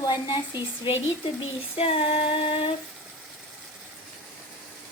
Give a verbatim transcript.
Nasi is ready to be served.